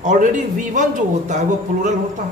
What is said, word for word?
already we one जो होता है वो प्लूरल होता है,